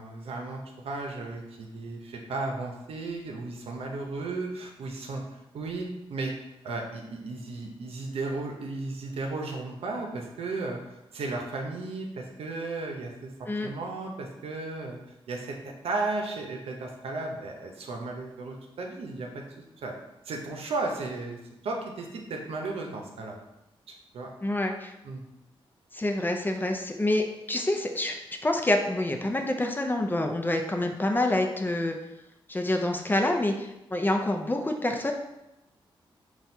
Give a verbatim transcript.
vers l'entourage, heu, qui les fait pas avancer, où ils sont malheureux, où ils sont oui, mais heu, ils ils ils y ils y déro ils y dérogeront pas parce que, heu, c'est leur famille, parce qu'il y a ce Mmh. sentiment, parce que, heu, il y a cette attache et beh, dans ce cas-là, beh, sois malheureux toute ta vie, il y a pas de sou enfin, c'est ton choix, c'est c'est toi qui décides d'être malheureux dans ce cas-là, tu vois? Ouais. Mmh. C'est vrai, c'est vrai, c'est mais tu sais, c'est je je pense qu'il y a bon, il y a pas mal de personnes, hein, on doit on doit être quand même pas mal à être, heu, j'allais dire dans ce cas-là, mais bon, il y a encore beaucoup de personnes